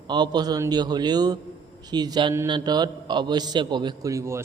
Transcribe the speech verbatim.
অপছন্দীয় হলেও সি জান্নাতত অৱশ্যে প্ৰৱেশ কৰিব।